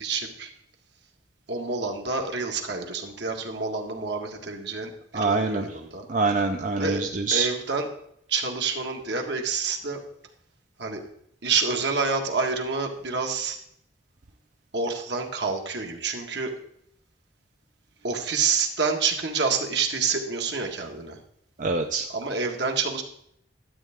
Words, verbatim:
içip o molanda Reels kaydırıyorsun. Diğer türlü molanda muhabbet edebileceğin. Aynen. Aynen. Aynen. Ve evden çalışmanın diğer bir eksisi de hani iş özel hayat ayrımı biraz ortadan kalkıyor gibi. Çünkü ofisten çıkınca aslında işte hissetmiyorsun ya kendini. Evet. Ama evden çalış